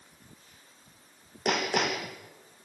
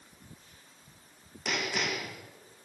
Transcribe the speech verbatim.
(no speech)